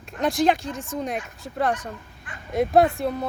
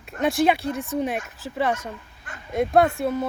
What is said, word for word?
Znaczy jaki rysunek? Przepraszam. Pasją